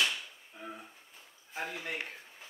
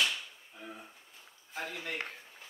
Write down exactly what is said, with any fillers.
Uh, how do you make